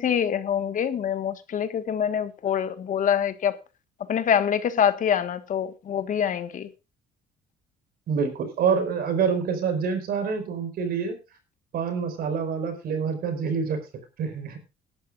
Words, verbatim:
ही होंगे मैं मोस्टली, क्योंकि मैंने बोल बोला है कि आप अपने फैमिली के साथ ही आना, तो वो भी आएंगी। बिल्कुल। और अगर उनके साथ जेंट्स आ रहे हैं तो उनके लिए पान मसाला वाला फ्लेवर का जेली रख सकते हैं।